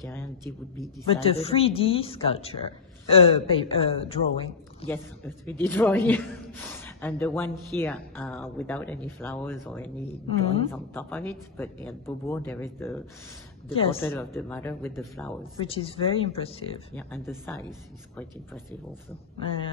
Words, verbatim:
guarantee would be decided. But a three D sculpture, uh, uh, drawing. Yes, a three D drawing. And the one here, uh, without any flowers or any drawings mm-hmm. on top of it, but at Beaubourg there is the, the yes. portrait of the mother with the flowers. Which is very impressive. Yeah, and the size is quite impressive also. Uh,